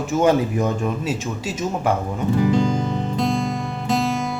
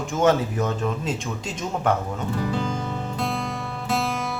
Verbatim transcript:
ကျိုးကနေပြီးတော့ကျွန်တော်နှစ်ကျိုးတစ်ကျိုးမပါဘူးပေါ့နော်